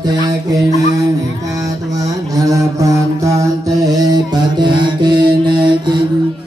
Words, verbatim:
Jakena katwan halapan tante pada kena jin